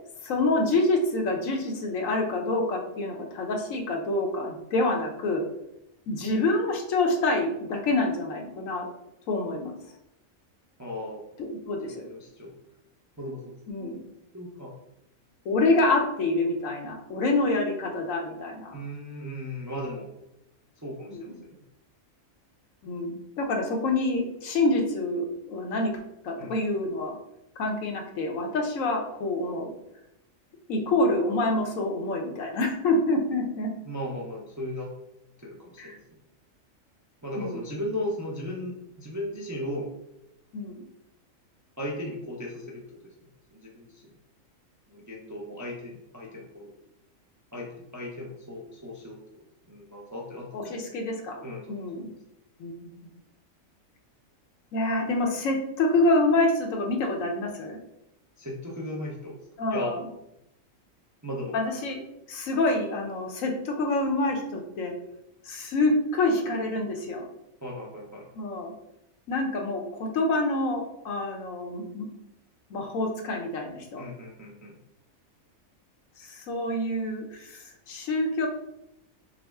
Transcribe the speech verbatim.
その事実が事実であるかどうかっていうのが正しいかどうかではなく、自分を主張したいだけなんじゃないのかなと思います。ああ、どうですよ。主張。うん。俺が合っているみたいな、俺のやり方だみたいな。うん、まあでもそうかもしれません。うん、だからそこに真実は何かというのは関係なくて、私はこう思う。イコールお前もそう思いみたいな。まあまあまあ、そういうなってるかもしれないですね。まあだからその自分のその自分自分自身を相手にも肯定させるってことですよね。その自分自身の言動も相手相手もこう相手相手もそうそうしろってことです。うん、まあ変わってなって。押し付けですか。うん、そうです。うん、いやーでも説得が上手い人とか見たことあります？説得が上手い人ですか。いや。まあ、私すごいあの説得が上手い人ってすっごい惹かれるんですよ。はいはいはいはい、なんかもう言葉の、あの魔法使いみたいな人、うんうんうんうん、そういう宗教